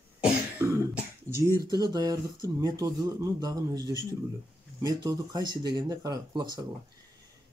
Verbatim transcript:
жыйыртыгы даярдыктын методуну дагы өздөштүргүлө. Методу кайсы дегенде кара кулак сагыла.